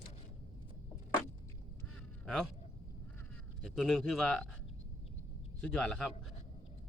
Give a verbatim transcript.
เอาเดี๋ยวตัวหนึ่งคือว่าสุดยอดแล้วครับ